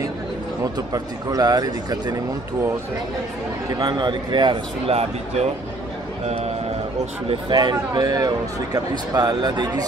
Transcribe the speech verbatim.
molto particolari di catene montuose che vanno a ricreare sull'abito eh, o sulle felpe o sui capispalla dei disegni